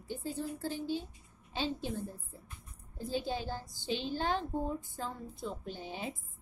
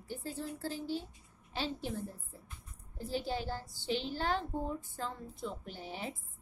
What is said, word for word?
कैसे ज्वाइन करेंगे, एंड की मदद से, इसलिए क्या आएगा, शैला गोट सम चॉकलेट्स